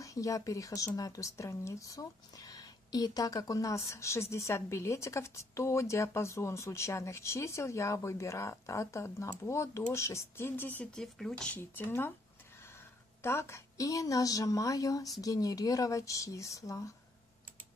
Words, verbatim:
я перехожу на эту страницу. И так как у нас шестьдесят билетиков, то диапазон случайных чисел я выбираю от одного до шестидесяти включительно. Так, и нажимаю «Сгенерировать числа».